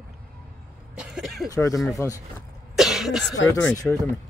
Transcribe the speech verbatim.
Show it to me, Fonzie. Show it to me, show it to me.